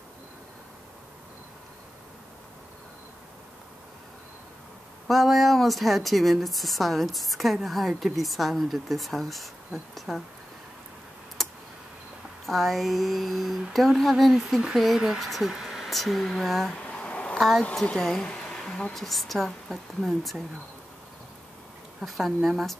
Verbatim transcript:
Well, I almost had two minutes of silence. It's kind of hard to be silent at this house, but uh, I don't have anything creative to, to uh, add today. I'll just uh, let the moon say it all. Have fun, Namaste.